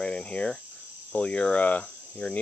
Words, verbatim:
right in here. Pull your uh, your needle